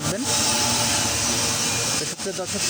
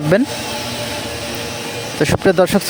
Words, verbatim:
থাকবেন। তো সুপ্রিয় দর্শক